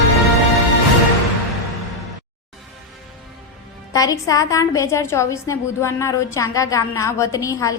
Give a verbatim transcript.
તારીખ સાત આઠ બે હજાર ચોવીસને બુધવારના રોજ ચાંગા ગામના વતની હાલ